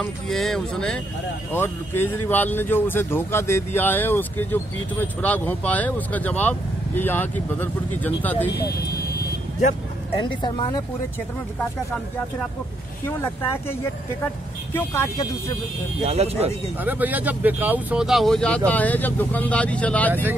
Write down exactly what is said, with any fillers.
किए हैं उसने, और केजरीवाल ने जो उसे धोखा दे दिया है, उसके जो पीठ में छुरा घोंपा है, उसका जवाब ये यहाँ की बदरपुर की जनता देगी। जब एन डी शर्मा ने पूरे क्षेत्र में विकास का काम किया, फिर आपको क्यों लगता है कि ये टिकट क्यों काट के दूसरे? अरे भैया, जब बिकाऊ सौदा हो जाता है, जब दुकानदारी चलाती है